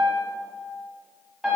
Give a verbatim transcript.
(no speech)